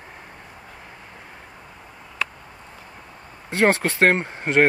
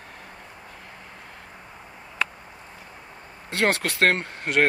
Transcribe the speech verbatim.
W związku z tym, że